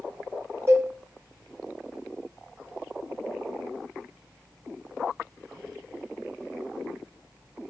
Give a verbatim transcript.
(no speech)